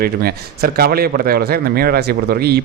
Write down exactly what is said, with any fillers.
சொல்லிட்டு சார் கவலையப்பட தேவையில்லை சார். இந்த மீனராசியை பொறுத்த வரைக்கும்